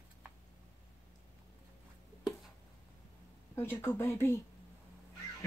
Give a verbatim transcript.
Where'd you go, baby?